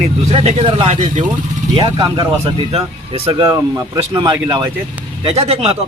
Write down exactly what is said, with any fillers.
दुसऱ्या ठेकेदाराला आदेश देऊन या कामगार वसाहतीचं हे सगळं प्रश्न मार्गी लावायचे. त्याच्यात एक महत्त्वाचा